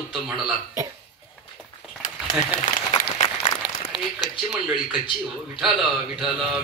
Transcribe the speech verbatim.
उत्तम म्हणाला. अरे कच्ची मंडळी, कच्ची हो. विठाला विठाला